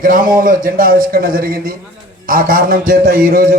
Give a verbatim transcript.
గ్రామంలో జెండా ఆవిష్కరణ జరిగింది. ఆ కారణం చేత ఈరోజు